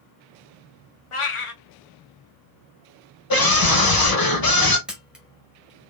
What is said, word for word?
(no speech)